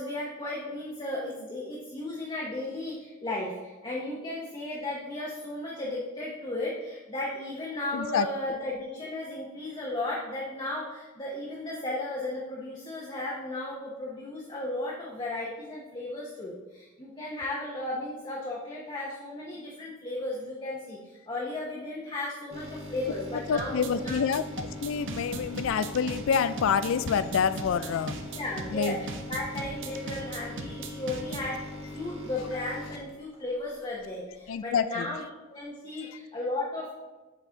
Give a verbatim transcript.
we are quite means uh, it's it's used in our daily life, and you can say that we are so much addicted to it that even now uh, Exactly. the addiction has increased a lot, that now the even the sellers and the producers have now produced a lot of varieties and flavors to it. You can have a lo- means a chocolate have so many different flavors. You can see earlier we didn't have so much of flavors, but Lots of now we flavors. We have. have mostly maybe many Alpalipe and Parleys were there for uh, Yeah, there. main. That time they will have we, we only had few b- brands and few flavors were there. But now Exactly. you can see a lot of